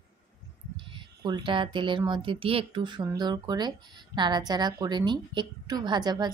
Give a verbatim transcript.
কুলটা তেলের মধ্যে দিয়ে একটু সুন্দর করে নাড়াচাড়া করে নিই। একটু ভাজা ভাজা